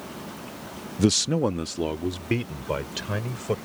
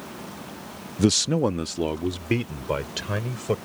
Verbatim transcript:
The snow on this log was beaten by tiny footprints.